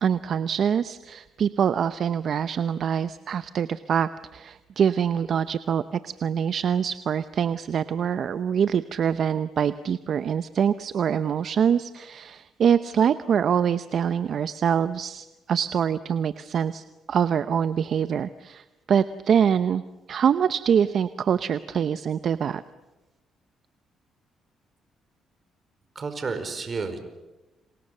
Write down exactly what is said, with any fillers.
unconscious, people often rationalize after the fact, giving logical explanations for things that were really driven by deeper instincts or emotions. It's like we're always telling ourselves a story to make sense of our own behavior. But then, how much do you think culture plays into that? Culture is huge.